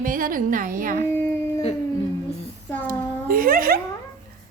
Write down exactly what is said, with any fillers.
เมย์จะถึงไหนอ่ะสอง